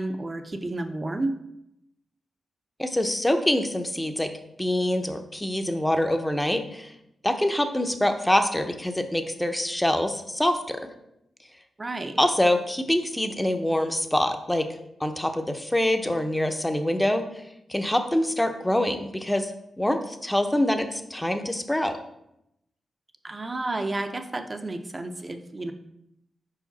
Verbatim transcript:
or keeping them warm? Yeah, so soaking some seeds like beans or peas in water overnight, that can help them sprout faster because it makes their shells softer. Right. Also, keeping seeds in a warm spot, like on top of the fridge or near a sunny window, can help them start growing because warmth tells them that it's time to sprout. Ah, yeah, I guess that does make sense if, you know.